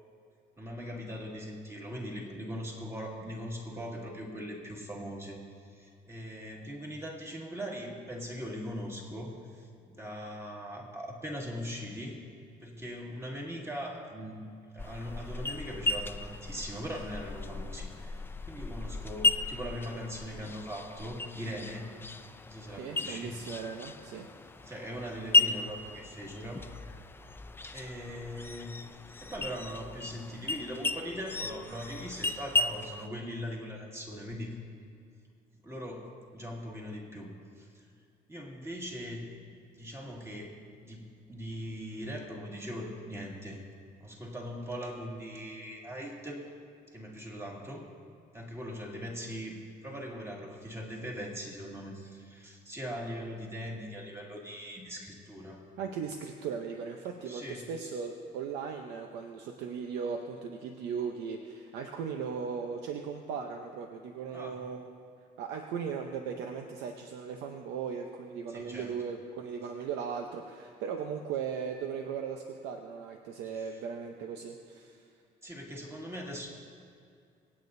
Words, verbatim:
non mi è mai capitato di sentirlo, quindi le, le conosco po- ne conosco poche, proprio quelle più famose. E pinguini tattici nucleari penso che io li conosco da appena sono usciti, perché una mia amica, mh, al- ad una mia amica piaceva tantissimo, però non erano famosi. Quindi io conosco tipo la prima canzone che hanno fatto, Irene, non so se la Sì, conosci. bellissima Irene, sì. Sì, è una delle prime proprio che fecero. E... e poi però non l'ho più sentito, quindi dopo un po' di tempo l'ho, l'ho rivisto e detto, ah cavolo, sono quelli là di quella canzone, quindi loro già un pochino di più. Io invece diciamo che di, di rap, come dicevo, niente. Ho ascoltato un po' l'album di Hyde, che mi è piaciuto tanto, e anche quello c'ha dei pezzi, prova a recuperarlo perché c'ha dei bei pezzi secondo me, sia a livello di temi che a livello di, di scrittura. Anche di scrittura mi ricordo, infatti molto Sì, spesso online, quando sotto i video appunto di Kid Yuki, alcuni lo, cioè li comparano proprio, ah, dicono, a- alcuni vabbè chiaramente sai ci sono le fanboy, alcuni dicono sì, meglio certo. lui, alcuni dicono meglio l'altro, però comunque dovrei provare ad ascoltarlo, no? Night, se è veramente così. Sì, perché secondo me adesso